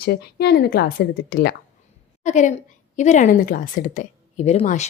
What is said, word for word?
ഞാനിന്ന് ക്ലാസ് എടുത്തിട്ടില്ല. പകരം ഇവരാണ് ഇന്ന് ക്ലാസ് എടുത്തത്. ഇവർ മാഷ്